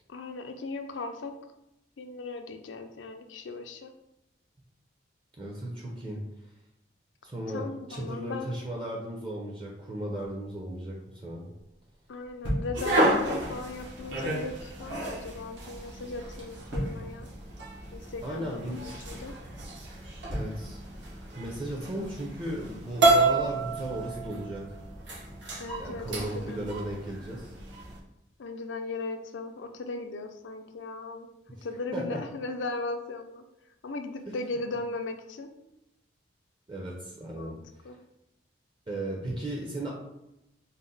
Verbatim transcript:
Aynen iki gün kalsak bin lira ödeyeceğiz yani kişi başı. Evet, evet, çok iyi. Sonra Tamam o zaman çadırları ben taşıma derdimiz olmayacak, kurma derdimiz olmayacak bu sene. aynen rezervasyon falan yaptığımızda Okay. görüntü var mı acaba? Bir mesaj atayım firmaya. Aynen. Instagram'da paylaşırım. Evet. Mesaj atalım çünkü bu aralar bu sefer orası dolacak. Evet Yani evet kalabalık bir aynen. döneme denk geleceğiz. Önceden yer ayırtalım. Otele gidiyoruz sanki ya. Çadırı bile rezervasyonla. Ama gidip de geri dönmemek için Evet, aynen. mantıklı. Ee, peki senin